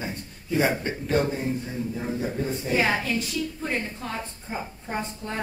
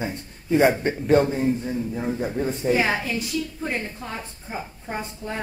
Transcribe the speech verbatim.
things. You got b buildings and, you know, you got real estate. Yeah, and she put in a cross, cross collateral.